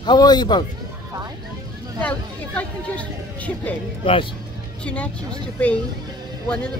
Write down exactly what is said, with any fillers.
How are you both? Fine. Now, if I can just chip in. Right. Jeanette used to be one of the